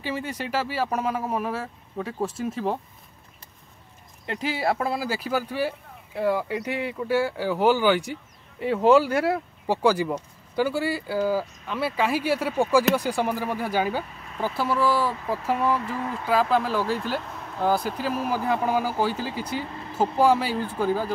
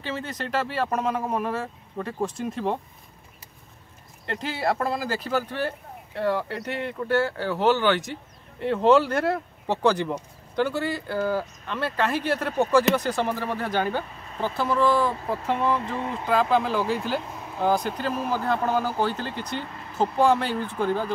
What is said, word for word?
केमिति सेटा भी आपण मानक मन में गोटे क्वेश्चन थिबो। एठी आपण माने देखि परथिबे एठी गोटे होल रही ए होल धेरे पोक जीव तेणुक आम कहीं पोक जीव से संबंध में जाना। प्रथम प्रथम जो ट्राप आम लगे से आपण मानक कही कि थोप आम यूज करवा।